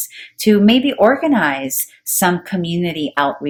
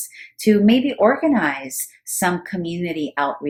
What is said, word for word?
to maybe organize some community outreach